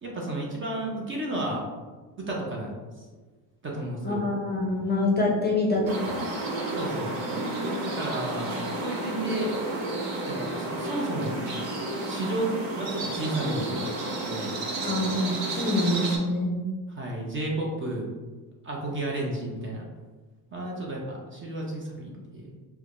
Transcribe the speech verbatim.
やっぱその一番受けるのは歌とかなんすだと思うんすあよ。あ、ま、歌ってみたとか。そうそう。だから、それでいて、なんか、そそもそも、市場がちょっと小さめにてああ、そうなんですね。はい、J-ポップ、アコギアレンジみたいな、まあ、ちょっとやっぱ市場が小さくいんで